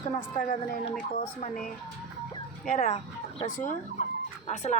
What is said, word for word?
వస్తా కదా నేను మీకోసమని. ఎరా రసు అసలు